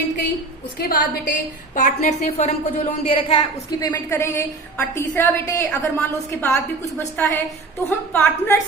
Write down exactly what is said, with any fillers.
Payment करी। उसके बाद बेटे पार्टनर्स ने फर्म को जो लोन दे रखा है उसकी पेमेंट करेंगे। और तीसरा बेटे अगर मान लो उसके बाद भी कुछ बचता है तो हम पार्टनर्स